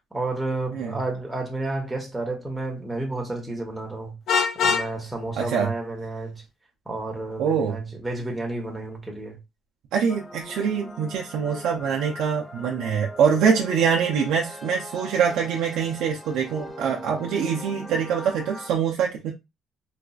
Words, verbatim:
और हम्म। आज आज मेरे यहाँ गेस्ट आ रहे हैं, तो मैं मैं भी बहुत सारी चीज़ें बना रहा हूँ। मैं समोसा अच्छा। बनाया मैंने आज। और ओ। मैंने आज वेज बिरयानी भी बनाई उनके लिए। अरे एक्चुअली मुझे समोसा बनाने का मन है और वेज बिरयानी भी। मैं मैं सोच रहा था कि मैं कहीं से इसको देखूं। अ, आप मुझे इजी तरीका बता सकते हो कि समोसा कितने